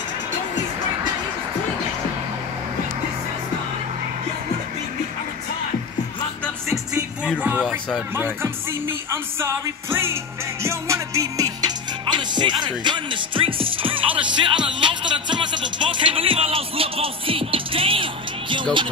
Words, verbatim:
Beautiful outside today. Come see me, I'm sorry, please. You don't wanna be me. All the shit I done done in the streets. All the shit I done lost, I done turned myself a boss. Can't believe I lost Lil Boss T. Damn. You don't wanna